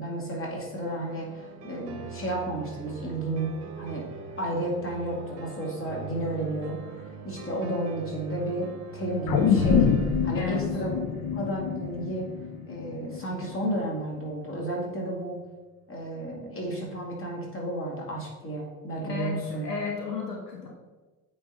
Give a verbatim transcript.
Ben mesela ekstradan hani şey yapmamıştım, hiç ilgim hani ayrıyetten yoktu. Nasıl olsa dini öğreniyorum. İşte o da onun içinde bir terim gibi bir şey. Hani ekstra bu kadar bilgi e, sanki son dönemlerde oldu. Özellikle de bu e, Elif Şafak'ın bir tane kitabı vardı, Aşk diye. Belki Evet, duymuşsundur. evet onu da okudum.